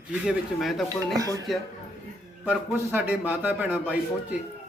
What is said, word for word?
ਜਿਹਦੇ ਵਿੱਚ ਮੈਂ ਤਾਂ ਖੁਦ ਨਹੀਂ ਪਹੁੰਚਿਆ, ਪਰ ਕੁਝ ਸਾਡੇ ਮਾਤਾ ਭੈਣਾਂ ਬਾਈ ਪਹੁੰਚੇ